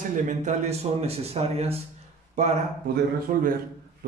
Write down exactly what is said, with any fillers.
elementales son necesarias para poder resolver